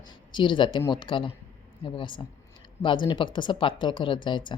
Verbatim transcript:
चीर जाते मोदकाला. हे बघा असं बाजूने फक्त असं पातळ करत जायचं.